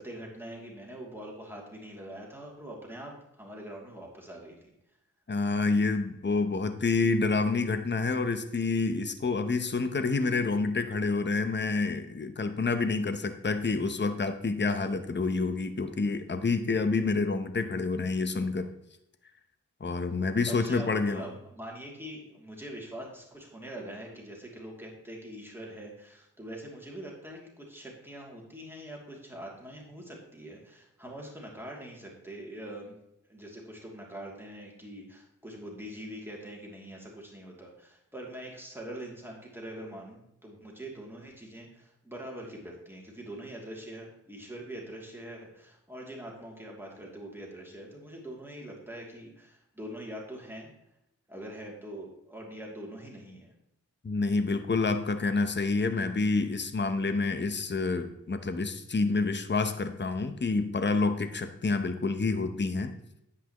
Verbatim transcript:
सत्य घटना है कि मैंने वो बॉल को हाथ भी नहीं लगाया था और वो अपने आप हमारे ग्राउंड में वापस आ गई थी। आ, ये वो बहुत ही डरावनी घटना है, और इसकी इसको अभी सुनकर ही मेरे रोंगटे खड़े हो रहे हैं। मैं कल्पना भी नहीं कर सकता कि उस वक्त आपकी क्या हालत हुई होगी, क्योंकि अभी के अभी मेरे रोंगटे खड़े हो रहे हैं ये सुनकर, और मैं भी सोच में अच्छा, पड़ गया हूँ। अब मानिए कि मुझे विश्वास कुछ होने लगा है कि जैसे कि लोग कहते हैं कि ईश्वर है, तो वैसे मुझे भी लगता है कि कुछ शक्तियां होती हैं या कुछ आत्माएं हो सकती है। हम उसको नकार नहीं सकते। अ, जैसे कुछ लोग नकारते हैं कि कुछ बुद्धिजीवी कहते हैं कि नहीं ऐसा कुछ नहीं होता। पर मैं एक सरल इंसान की तरह अगर मानूं तो मुझे दोनों ही चीजें बराबर की लगती हैं, क्योंकि दोनों ही अदृश्य है, ईश्वर भी अदृश्य है और जिन आत्माओं की आप बात करते हैं वो भी अदृश्य है। तो मुझे दोनों ही लगता है कि दोनों या तो हैं, अगर है तो, और या दोनों ही नहीं है। नहीं, बिल्कुल आपका कहना सही है। मैं भी इस मामले में इस अ, मतलब इस चीज में विश्वास करता हूँ कि परलौकिक शक्तियां बिल्कुल ही होती हैं।